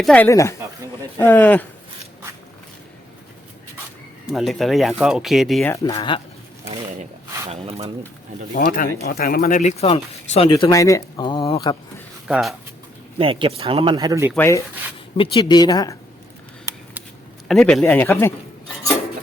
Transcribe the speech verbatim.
ได้เลยนะเอองานเล็กแต่ละอย่างก็โอเคดีฮะหนาฮะอันนี้ถังน้ำมันไฮดรอลิกอ๋อถังอ๋อถังน้ำมันไฮดรอลิกซ่อนซ่อนอยู่ตรงในนี่อ๋อครับก็เนี่ยเก็บถังน้ำมันไฮดรอลิกไว้มิดชิดดีนะฮะอันนี้เป็นอะไรอย่างครับนี่